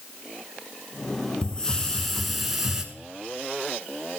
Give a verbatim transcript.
(no speech)